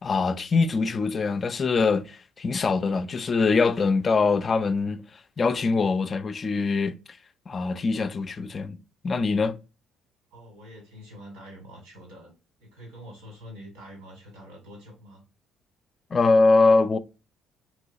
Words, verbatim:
啊踢足球这样，但是挺少的了，就是要等到他们邀请我，我才会去啊踢一下足球这样。那你呢？哦，我也挺喜欢打羽毛球的。你可以跟我说说你打羽毛球打了多久吗？呃，我